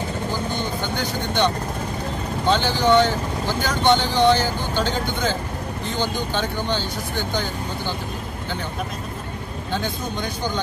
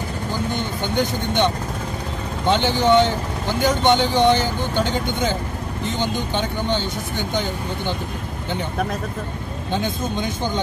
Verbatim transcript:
ಒಂದು ಸಂದೇಶದಿಂದ ಬಾಲ್ಯ ವಿವಾಹ ಒಂದೆರಡು ಬಾಲ್ಯ ವಿವಾಹ ಎಂದು ತಡೆಗಟ್ಟಿದ್ರೆ ಈ ಒಂದು ಕಾರ್ಯಕ್ರಮ ಯಶಸ್ವಿ ಅಂತ ಇವತ್ತು ನಾವು ಧನ್ಯವಾದ. ನನ್ನ ಹೆಸರು ಮನೇಶ್ವರ್.